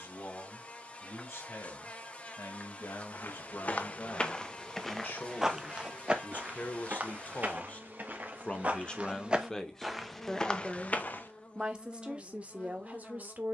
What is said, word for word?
long, loose hair hanging down his brown back and shoulders was carelessly tossed from his round face. My sister Susio has restored